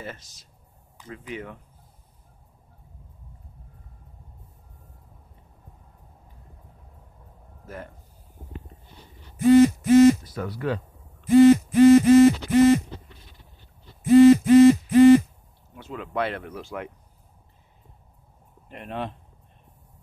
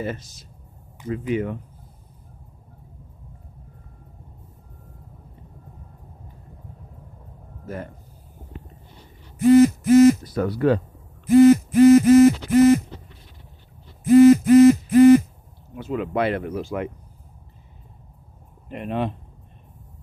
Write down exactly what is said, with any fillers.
this review. That this stuff's good. That's what a bite of it looks like. And uh